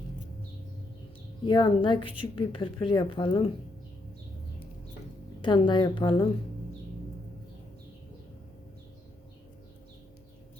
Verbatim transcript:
Yanına küçük bir pırpır yapalım. Bir tane daha yapalım.